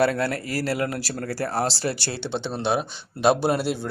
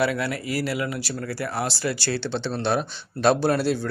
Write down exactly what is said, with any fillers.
ఈ నెల నుంచి మనకైతే ఆశ్రయ చేతి పథకం ద్వారా డబ్బులు అనేది